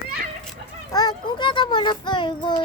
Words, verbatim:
아, 꾸겨져 버렸어, 이거.